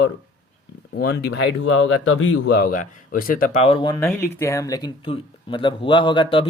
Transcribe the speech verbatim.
और one divide हुआ होगा तभी हुआ होगा। वैसे तो पावर वन नहीं लिखते हैं हम, लेकिन मतलब हुआ होगा तभी